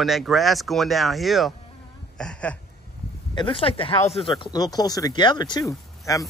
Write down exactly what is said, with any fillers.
When that grass going downhill. It looks like the houses are a little closer together too. Um,